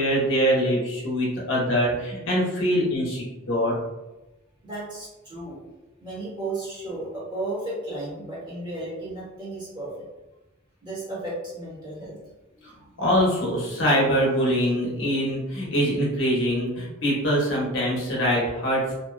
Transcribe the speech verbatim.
share their lives with others and feel insecure. That's true. Many posts show a perfect line, but in reality, nothing is perfect. This affects mental health. Also, cyberbullying in is increasing. People sometimes write hurtful